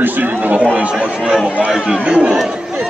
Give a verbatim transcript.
Receiver for the Hornets, Marshall Elijah Newell.